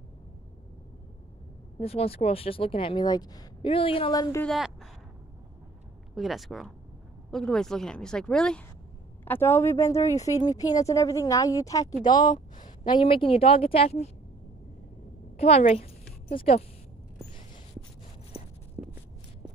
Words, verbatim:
This one squirrel's just looking at me like, you really gonna let him do that? Look at that squirrel. Look at the way it's looking at me. It's like, really? After all we've been through, you feed me peanuts and everything, now you attack your dog? Now you're making your dog attack me? Come on, Ray. Let's go.